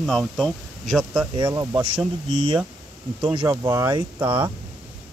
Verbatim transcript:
Então já tá ela baixando o guia, então já vai tá